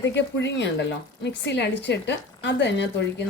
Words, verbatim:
ഏത്തയ്ക്ക പുഴുങ്ങിയുണ്ടല്ലോ, മിക്സിയിൽ അടിച്ചിട്ട് അത് അതിനകത്ത് ഒഴിക്കുന്ന